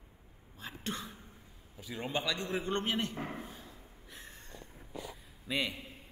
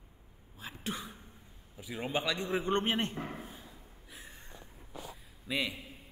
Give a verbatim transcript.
Waduh, harus dirombak lagi kurikulumnya nih. Nih,